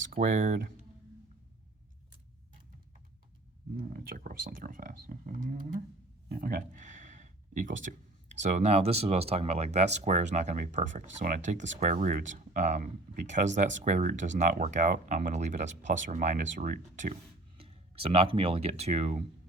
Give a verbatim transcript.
squared. Check something real fast. Yeah, okay, equals two. So now this is what I was talking about, like that square is not going to be perfect. So when I take the square root, um, because that square root does not work out, I'm going to leave it as plus or minus root two. So I'm not going to be able to get to